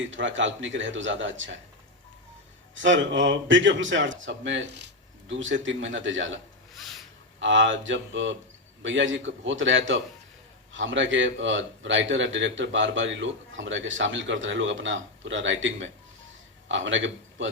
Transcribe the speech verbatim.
थोड़ा काल्पनिक रहे तो ज़्यादा अच्छा है सर। विज्ञापन से सब में दो से तीन महीना ते जाला आ जब भैया जी होते रहे तब हमरा के राइटर और डायरेक्टर बार बार ये लोग हमरा के शामिल करते रहे लोग अपना पूरा राइटिंग में। हमरा के